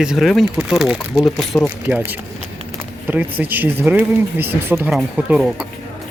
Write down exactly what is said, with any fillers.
гривень хуторок, були по сорок п'ять. тридцять шість гривень, вісімсот грам хуторок.